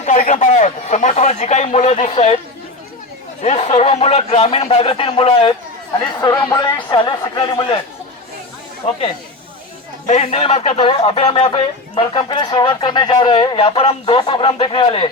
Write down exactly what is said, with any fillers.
कार्यक्रम पाहत समोर समोर जी काही मुलं दिसत आहेत हे सर्व मुलं ग्रामीण भागातील मुलं आहेत आणि सर्व मुलं ही शालेय शिकणारी मुले आहेत। ओके, मैं हिंदी में बात करता हूँ। अभी हम यहाँ पे मलखम्ब के लिए शुरुआत करने जा रहे हैं। यहाँ पर हम दो प्रोग्राम देखने वाले हैं।